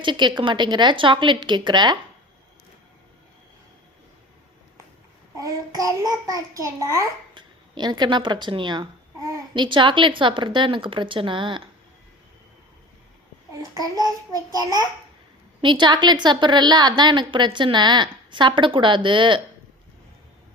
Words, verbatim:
கேட்க மாட்டேங்கிற, சாக்லேட் கேட்குற. எனக்கு என்ன பிரச்சனையா? நீ சாக்லேட் சாப்பிட்றது தான் எனக்கு பிரச்சனை. நீ சாக்லேட் சாப்பிட்றல்ல, அதான் எனக்கு பிரச்சனை. சாப்பிடக்கூடாது.